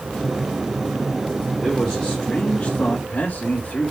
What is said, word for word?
There was a strange thought passing through